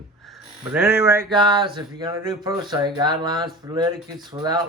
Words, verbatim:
But at any rate, guys, if you're going to do prostate, guidelines for litigants without